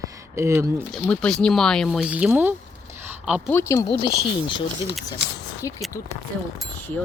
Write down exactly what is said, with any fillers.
ми познімаємо, з'їмо, а потім буде ще інше. От дивіться, скільки тут це от ще